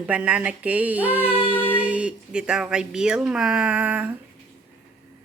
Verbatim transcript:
Banana cake. Dito ako kay Vilma.